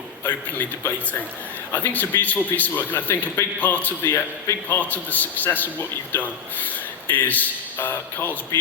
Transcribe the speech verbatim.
openly debating. I think it's a beautiful piece of work, and I think a big part of the uh, big part of the success of what you've done is uh, Carl's beauty.